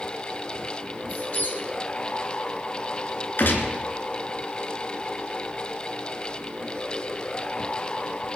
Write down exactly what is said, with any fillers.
(no speech)